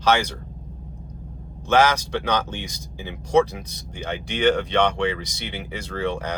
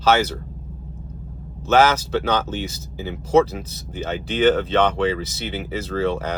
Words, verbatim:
Heiser. Last but not least in importance, the idea of Yahweh receiving Israel as